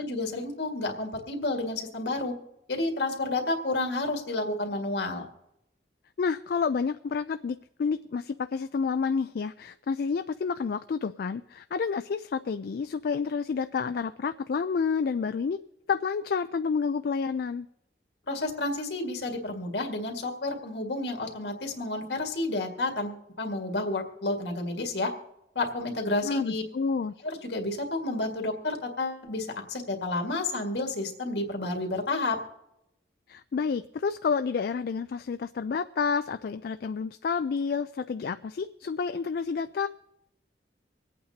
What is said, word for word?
juga sering tuh nggak kompatibel dengan sistem baru. Jadi transfer data kurang harus dilakukan manual. Nah, kalau banyak perangkat di klinik masih pakai sistem lama nih ya, transisinya pasti makan waktu tuh kan. Ada nggak sih strategi supaya integrasi data antara perangkat lama dan baru ini tetap lancar tanpa mengganggu pelayanan? Proses transisi bisa dipermudah dengan software penghubung yang otomatis mengonversi data tanpa mengubah workflow tenaga medis ya. Platform integrasi Nah, di betul. Earth juga bisa tuh membantu dokter tetap bisa akses data lama sambil sistem diperbarui bertahap. Baik, terus kalau di daerah dengan fasilitas terbatas atau internet yang belum stabil, strategi apa sih supaya integrasi data